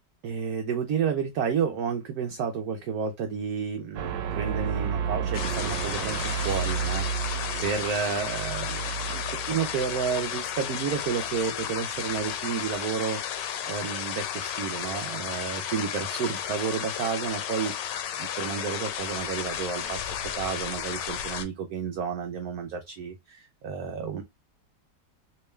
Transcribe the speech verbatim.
Ehm, devo dire la verità, io ho anche pensato qualche volta di, mhmm, prendermi una pau ceh di fare una pausa pranzo fuori, no, per un pochino per ristabilire quello che poteva essere una routine di lavoro, ehm, vecchio stile, no, ehm, quindi per assurdo lavoro da casa, ma poi, mhmm, per mangiare qualcosa magari vado al bar sotto casa, o magari sento un amico che è in zona, andiamo a mangiarci, ehm, un